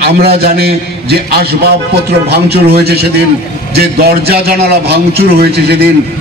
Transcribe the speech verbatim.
আমরা জানি যে আসবাবপত্র ভাঙচুর হয়েছে সেদিন, যে দরজা জানালা ভাঙচুর হয়েছে সেদিন,